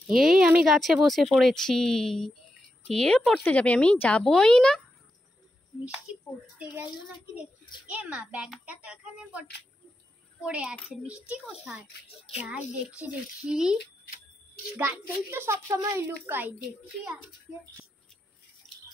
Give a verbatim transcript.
এই আমি গাছে বসে পড়েছি। কে পড়তে যাবে? আমি যাবই না। মিষ্টি পড়তে গেল নাকি দেখছি। এ মা, ব্যাগটা তো এখানে পড়ে আছে, মিষ্টি কোথায়? যাই দেখি দেখি। গাছেই তো সবসময় লুকাই, দেখি আজকে।